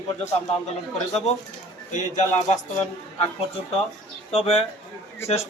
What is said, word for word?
পর্যন্ত আমরা আন্দোলন করে যাব এই জেলা বাস্তবায়ন আগ পর্যন্ত। তবে শেষ